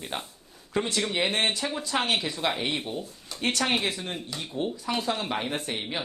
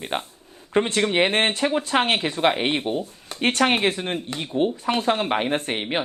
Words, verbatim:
그러면 지금 얘는 최고창의 개수가 A고 일 창의 개수는 이고 상수항은 마이너스 A면